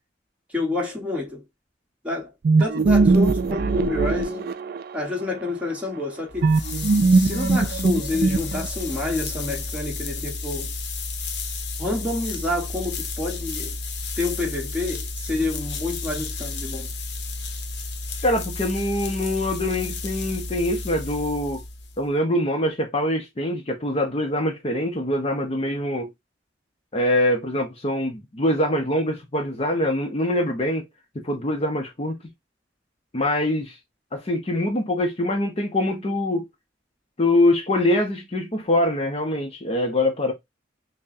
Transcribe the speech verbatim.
que eu gosto muito. Da, tanto do Dark Souls como do Ruby Rise, as duas mecânicas também são boas. Só que se no Dark Souls eles juntassem mais essa mecânica de tipo randomizar como tu pode ter um P V P, seria muito mais interessante de bom. Cara, porque no, no Elden Ring tem, tem isso, né? Do. Eu não lembro o nome, acho que é Power Stand, que é pra usar duas armas diferentes, ou duas armas do mesmo. É, por exemplo, são duas armas longas que você pode usar, né? Não, não me lembro bem se for duas armas curtas. Mas, assim, que muda um pouco a skill, mas não tem como tu, tu escolher as skills por fora, né? Realmente. É, agora, para,